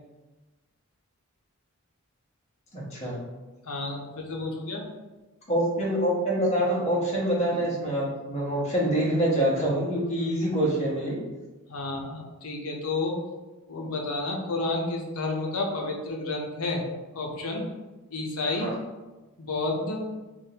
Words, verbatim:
अच्छा। हाँ, फिर से पूछूं क्या? ऑप्शन ऑप्शन बताना, ऑप्शन बताना इसमें आप, मैं ऑप्शन देखना चाहता हूँ क्योंकि इजी क्वेश्चन है ये। हाँ ठीक है, तो वो बताना, कुरान किस धर्म का पवित्र ग्रंथ है? ऑप्शन: ईसाई, हाँ। बौद्ध,